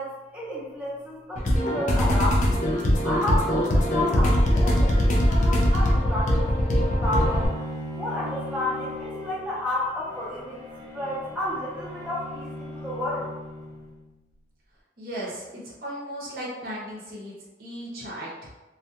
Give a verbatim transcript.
It influences the people around me. I have focused on understanding people not gratitude power. More understanding, it's like the act of forgiving spreads a little bit of peace into the world. Yes, it's almost like planting seeds each act.